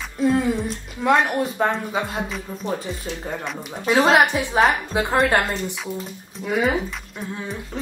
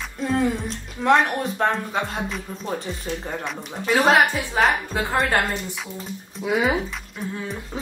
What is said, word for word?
Mm, mine always bang because I've had this before. It tastes so good. I love it. You know what that tastes like? The curry that I made in school. Mm-hmm. Mm-hmm.